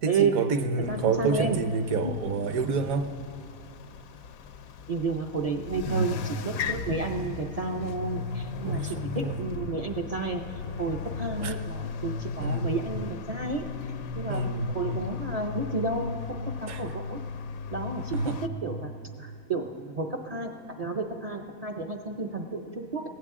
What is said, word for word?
Thích gì, có Ê, thời tình, gian không có câu sao chuyện gì em? về kiểu ờ, yêu đương không? Yêu đương mà hồi đấy cũng ngây thơ, chỉ thích thích mấy anh đẹp trai thôi. Nhưng mà chị thì thích mấy anh đẹp trai hồi cấp hai ấy, là thì chỉ có mấy anh đẹp trai ấy. Nhưng mà hồi đó là biết gì đâu, không không cắm cổ vỗ. Đó, chị thích thích kiểu là kiểu hồi cấp hai, à, nói về cấp hai, cấp hai thì hay xem phim thần tượng Trung Quốc ấy.